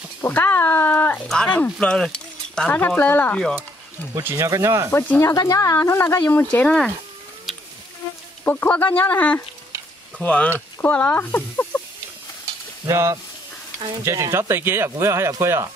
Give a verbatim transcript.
Của cá cá thấp lờ cá thấp lờ là bố chỉ nhau cái nhó bố chỉ nhau cái nhó à nó là cái dùng một chế nữa nè bố khoa cái nhó nè ha khoa khoa đó giờ chế chỉ chót tay kia à cũng hay là khoa à